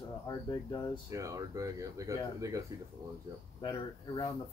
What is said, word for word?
uh, Ardbeg does. Yeah, Ardbeg. Yeah, they got yeah. they got a few different ones. Yeah, that are around the